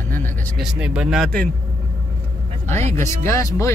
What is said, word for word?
Ano, nagasgas na iba natin. Ay, gasgas boy.